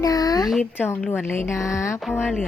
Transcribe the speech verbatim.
นะรีบจองด่วนเลยนะเพราะว่าเหลือ